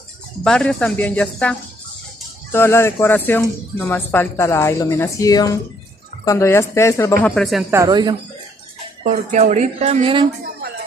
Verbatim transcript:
Barrios también ya está. Toda la decoración, nomás falta la iluminación. Cuando ya esté, se los vamos a presentar, oigan. Porque ahorita, miren,